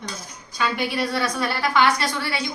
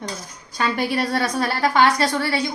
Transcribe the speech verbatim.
बघा छानपैकी त्याचं रस्सा झाला. आता फास्ट गॅसवरती त्याची